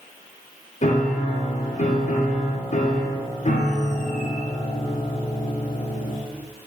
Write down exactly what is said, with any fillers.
(no speech)